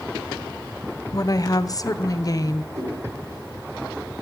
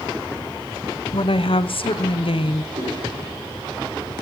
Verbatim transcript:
what I have certainly